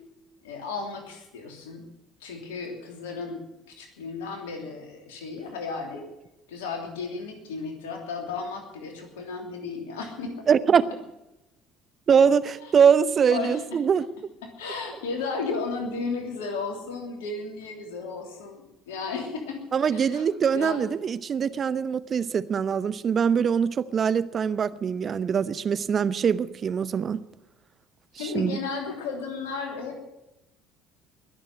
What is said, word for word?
e, almak istiyorsun. Çünkü kızların küçüklüğünden beri şeyi, hayali güzel bir gelinlik giymektir. Hatta damat bile çok önemli değil yani. Doğru, doğru söylüyorsun. Yeter ki onun düğünü güzel olsun, gelinliği güzel olsun. Yani Ama gelinlik de önemli ya değil mi? İçinde kendini mutlu hissetmen lazım. Şimdi ben böyle onu çok lalet time bakmayayım yani. Biraz içime sinen bir şey bakayım o zaman. şimdi Şimdi genelde kadınlar hep